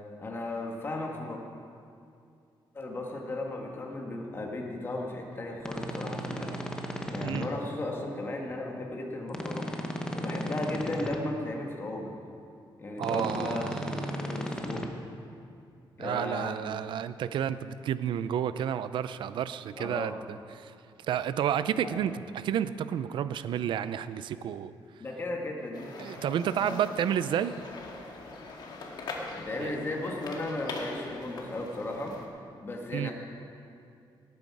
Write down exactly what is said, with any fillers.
انا فاهمك في نقطة. البصل ده لما بيكمل بيبقى بيدي طعم في حتة تانية خالص بصراحة في الأكل. يعني وأنا خصوصا أصلا كمان إن أنا بحب جدا المكرونة، وبحبها جدا لما بتتعمل في طواجن، يعني طواجن بقى اه بالصدور. لا لا لا لا، انت كده انت بتجيبني من جوه كده، ما اقدرش اقدرش كده ت- آه انت طب اكيد اكيد انت اكيد انت بتاكل مكرونه بشاميل يعني يا حاج سيكو. ده كده كده دي. طب انت تعرف بقى بتعمل ازاي؟ بتتعمل ازاي؟ بص أنا ماليش في المطبخ أوي بصراحة، بس يعني